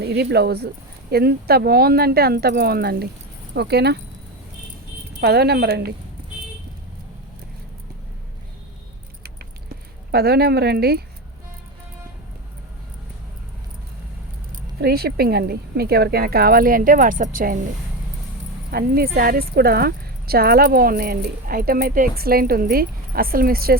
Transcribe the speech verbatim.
ఇది బ్లౌజ్ ఎంత బాగుందంటే అంత బాగుందండి. ఓకేనా, పదో నెంబర్ అండి, పదో నెంబర్ అండి. ఫ్రీ షిప్పింగ్ అండి. మీకు ఎవరికైనా కావాలి అంటే వాట్సాప్ చేయండి. అన్ని శారీస్ కూడా చాలా బాగున్నాయండి. ఐటమ్ అయితే ఎక్సలెంట్ ఉంది, అస్సలు మిస్ చేసి